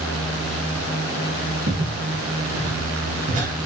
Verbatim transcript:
(no speech)